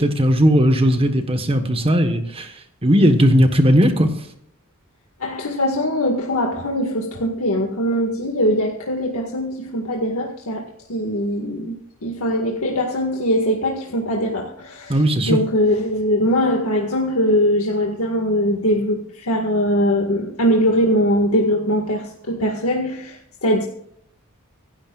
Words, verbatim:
peut-être qu'un jour, euh, j'oserais dépasser un peu ça et, et oui, et devenir plus manuel, quoi. Ah, de toute façon, pour apprendre, il faut se tromper, hein. Comme on dit, il n'y a que les personnes qui font pas d'erreur qui, a- qui... qui- Enfin, il n'y a que les personnes qui essayent pas qui font pas d'erreur. Ah oui, c'est sûr. Donc, euh, moi, euh, par exemple, euh, j'aimerais bien euh, dévelop- faire, euh, améliorer mon développement pers- personnel, c'est-à-dire